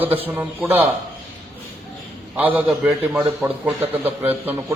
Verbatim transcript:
ಮಾರ್ಗದರ್ಶನವನ್ನು ಕೂಡ ಆಗಾಗ ಭೇಟಿ ಮಾಡಿ ಪಡೆದುಕೊಳ್ತಕ್ಕಂಥ ಪ್ರಯತ್ನ